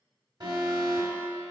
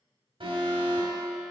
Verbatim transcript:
(no speech)